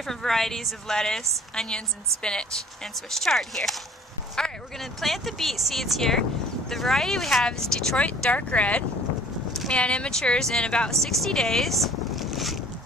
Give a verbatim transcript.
Different varieties of lettuce, onions, and spinach, and Swiss chard here. Alright, we're going to plant the beet seeds here. The variety we have is Detroit Dark Red, and it matures in about sixty days.